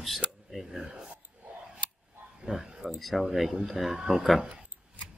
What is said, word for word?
số đây là à, phần sau này chúng ta không cần.